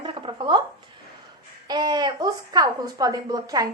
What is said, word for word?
Pra falou? É, os cálculos podem bloquear